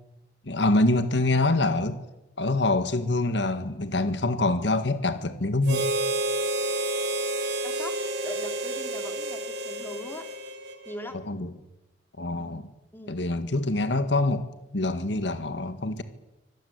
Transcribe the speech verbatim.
À, mà nhưng mà tôi nghe nói là ở ở hồ Xuân Hương là hiện tại mình không còn cho phép đạp vịt nữa đúng không? Đâu có, đợt đợt tôi đi là vẫn đạp vịt bình thường luôn á, nhiều lắm. Có không được. Ồ, tại Ừ. vì lần trước tôi nghe nói có một lần như là họ không cho